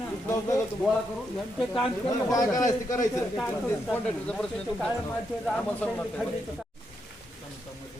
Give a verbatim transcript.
करायचं.